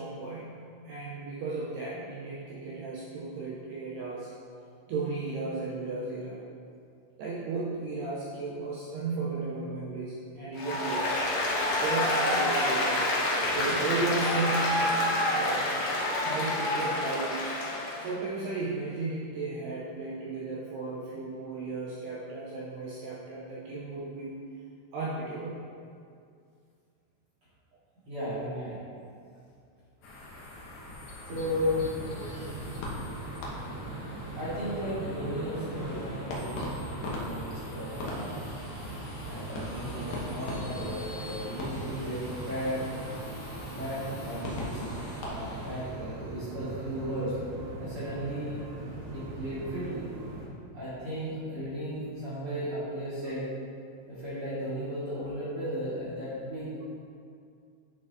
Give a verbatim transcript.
point. And because of that, Indian cricket has two great eras, Dhoni eras and Viraj era. Like both eras give us unforgettable memories, and even though they are different, they both make cricket powerful. Sometimes I imagine if they had played together for a few more years, captains and vice captain, the team would be unbeatable. Yeah, right. So I think like Dhoni is one of the most experienced uh, captain in the now, and he is being very fair, fair practice. And uh, this was the worst. And suddenly he played fiddle. I think reading somewhere a player said, I felt like Dhoni was the older brother, and that big